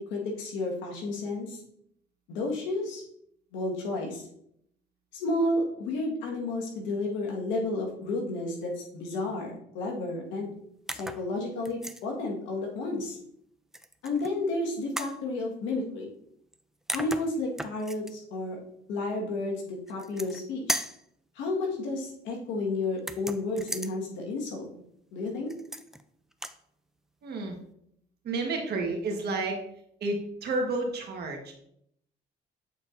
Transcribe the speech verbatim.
critiques your fashion sense. Those shoes? Bold choice. Small, weird animals could deliver a level of rudeness that's bizarre, clever, and psychologically potent all at once. And then there's the factory of mimicry. Animals like parrots or lyrebirds that copy your speech. How much does echoing your own words enhance the insult? Do you think? Hmm. Mimicry is like a turbocharged